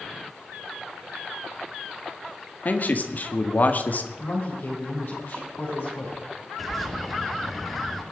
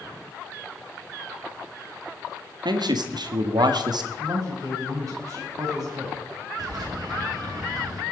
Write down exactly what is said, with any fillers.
Anxiously, she would watch this complicated image over his head.